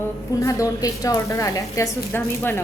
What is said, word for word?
पुन्हा दोन केकच्या ऑर्डर आल्या, त्यासुद्धा मी बनव